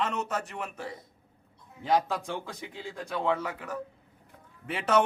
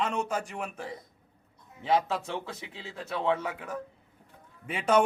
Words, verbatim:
मानवता जिवंत आहे. मी आता चौकशी केली त्याच्या वडिलांकडे. बेटा